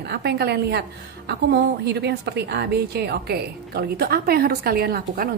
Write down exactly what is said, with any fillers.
Apa yang kalian lihat? Aku mau hidup yang seperti A, B, C. Oke, kalau gitu apa yang harus kalian lakukan